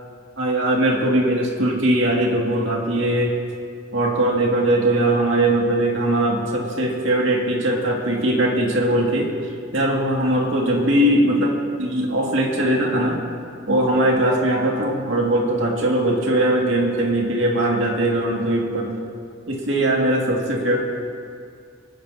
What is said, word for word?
यार मेरे को भी मेरे स्कूल की यादें तो बहुत आती है। और तो और देखा जाए तो यार हमारे मतलब एक हमारा सबसे फेवरेट टीचर था पीटी का टीचर बोल के। यार वो हमारे को जब भी मतलब ऑफ लेक्चर रहता था ना, वो हमारे क्लास में आता था और बोलता था चलो बच्चों यार गेम खेलने के लिए बाहर जाते हैं ग्राउंड के ऊपर। इसलिए यार मेरा सबसे फेवरेट